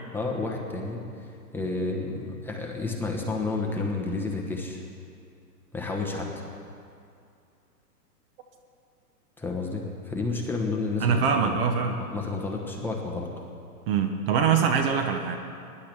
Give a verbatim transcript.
اه واحد تاني آه، يسمع يسمعوا ان هو بيتكلموا انجليزي فيكش، ما يحاولش حتى. فاهم قصدي؟ فدي مشكله من ضمن الناس انا اللي فاهمك، اه فاهم. ما تنطلقش، اوعى تنطلق. امم طب انا مثلا عايز اقول لك على حاجه.